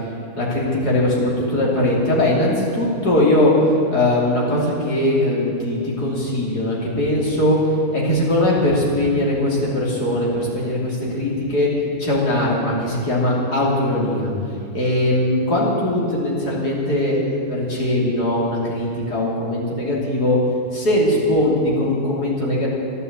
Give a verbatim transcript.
la critica arriva soprattutto dai parenti. Vabbè, innanzitutto io eh, una cosa che eh, ti, ti consiglio, no, che penso, è che secondo me per spegnere queste persone, per spegnere queste critiche, c'è un'arma che si chiama autoironia. E quando tu tendenzialmente ricevi, no, una critica o un commento negativo, se rispondi con un commento negativo